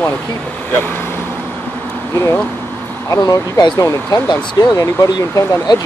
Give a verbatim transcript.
want to keep it. Yep. You know, I don't know, you guys don't intend on scaring anybody, you intend on educating.